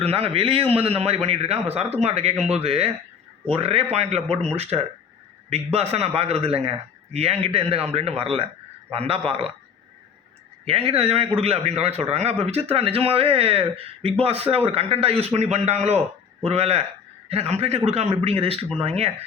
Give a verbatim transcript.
இருந்தாங்க, வெளியும் வந்து இந்த மாதிரி பண்ணிகிட்டு இருக்காங்க. அப்போ சரத்குமார்கிட்ட கேட்கும்போது ஒரே பாயிண்டில் போட்டு முடிச்சிட்டார். பிக் பாஸை நான் பார்க்குறது இல்லைங்க, என்கிட்ட எந்த கம்ப்ளைண்ட்டும் வரல, வந்தால் பார்க்கலாம், என்கிட்ட நிஜமே கொடுக்கல அப்படின்ற மாதிரி சொல்கிறாங்க. அப்போ விசித்ரா நிஜமாகவே பிக் பாஸை ஒரு கண்டென்ட்டாக யூஸ் பண்ணி பண்ணிட்டாங்களோ ஒரு வேளை, ஏன்னா கம்ப்ளைண்ட்டை கொடுக்காம எப்படிங்க ரெஜிஸ்டர் பண்ணுவாங்க?